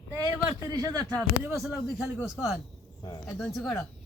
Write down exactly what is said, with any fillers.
এবার তিরিশ হাজার টাকা ফিরে বছর লাগবে খালি গোস খাওয়ান। হ্যাঁ, দঞ্চ কড়া